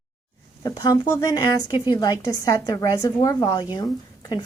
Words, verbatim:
The pump will then ask if you'd like to set the reservoir volume,